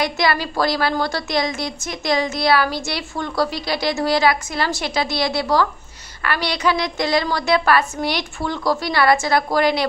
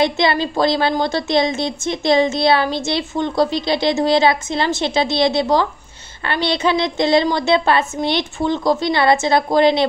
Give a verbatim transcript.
কড়াইতে আমি পরিমাণ মতো তেল দিচ্ছি। তেল দিয়ে আমি যেই ফুলকপি কেটে ধুয়ে রাখছিলাম সেটা দিয়ে দেব। আমি এখানে তেলের মধ্যে পাঁচ মিনিট ফুলকপি নাড়াচাড়া করে নেব।